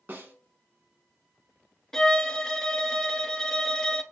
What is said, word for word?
(no speech)